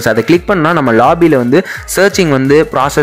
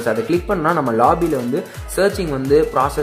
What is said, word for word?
அதை கிளிக் பண்ணால் நம்ம லாபியில் வந்து சர்ச்சிங் வந்து ப்ராசஸ்